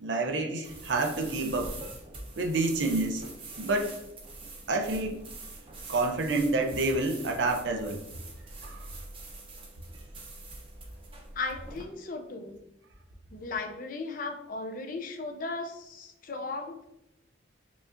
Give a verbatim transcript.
Libraries have to keep up with these changes, but I feel confident that they will adapt as well. I think so too. Library have already shown the strong